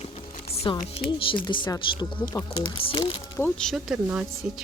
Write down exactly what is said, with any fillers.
Сафі, шістдесят штук в упаковці по чотирнадцять.